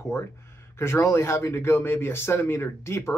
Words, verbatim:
cord, because you're only having to go maybe a centimeter deeper